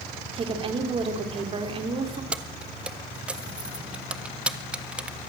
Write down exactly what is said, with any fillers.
Pick up any political paper and you will find